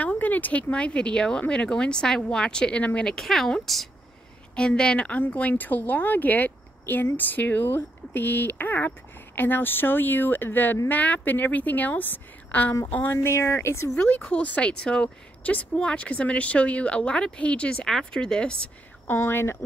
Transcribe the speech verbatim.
Now I'm going to take my video, I'm going to go inside, watch it, and I'm going to count, and then I'm going to log it into the app, and I'll show you the map and everything else um, on there. It's a really cool site, so just watch because I'm going to show you a lot of pages after this on